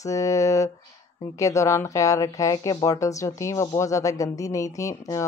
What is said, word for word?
के दौरान ख्याल रखा है कि बॉटल्स जो थी वो बहुत ज़्यादा गंदी नहीं थी।